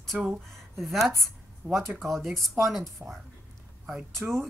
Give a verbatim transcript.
two, that's what you call the exponent form, or two